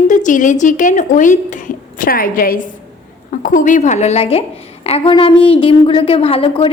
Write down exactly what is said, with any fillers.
কিন্তু chilli chicken with fried rice খুবই ভালো লাগে। এখন আমি এই ডিমগুলোকে ভালো করে